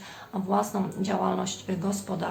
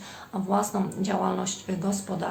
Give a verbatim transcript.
własną działalność gospodarczą.